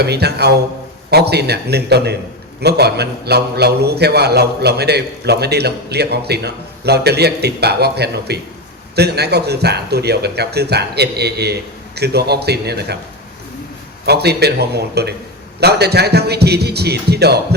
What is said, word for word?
มีทั้งเอาออกซินเนี่ยหนึ่งต่อหนึ่งเมื่อก่อนมันเราเรารู้แค่ว่าเราเราไม่ได้เราไม่ได้เรียกออกซินเนาะเราจะเรียกติดปากว่าแพนโนฟิกซึ่งอันนั้นก็คือสารตัวเดียวกันครับคือสาร เอ็น เอ เอ คือตัวออกซินเนี่ยนะครับออกซินเป็นฮอร์โมนตัวหนึ่งเราจะใช้ทั้งวิธีที่ฉีดที่ดอก